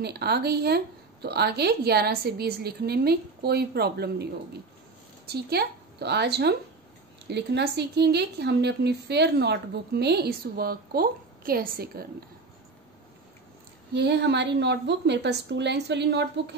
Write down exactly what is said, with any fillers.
आ गई है तो आगे ग्यारह से बीस लिखने में कोई प्रॉब्लम नहीं होगी। ठीक है, तो आज हम लिखना सीखेंगे कि हमने अपनी फेयर नोटबुक में इस वर्क को कैसे करना है। यह है हमारी नोटबुक। मेरे पास टू लाइन्स वाली नोटबुक है।